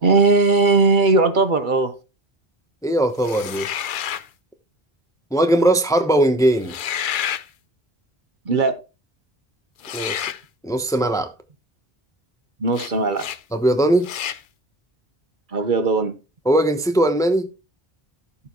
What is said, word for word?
آه يعتبر اه. ايه يعتبر دي؟ مهاجم راس حربة وينجين. لا. ماشي. نص ملعب. نص ملعب. ابيضاني. ابيضاني. هو جنسيته الماني.